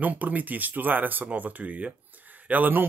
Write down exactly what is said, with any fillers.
não permitir estudar essa nova teoria, ela não